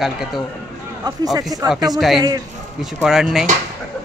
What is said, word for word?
কালকে তো অফিস আছে, অফিস টাইম, কিছু করার নেই।